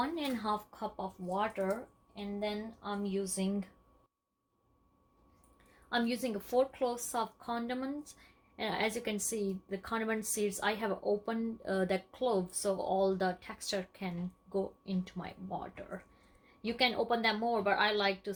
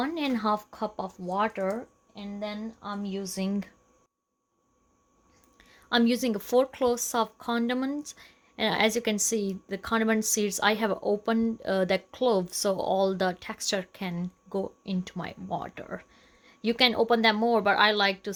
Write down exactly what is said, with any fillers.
one and a half cup of water, and then I'm using I'm using four cloves of condiments. And as you can see, the condiment seeds, I have opened uh, the clove so all the texture can go into my water. You can open them more, but I like to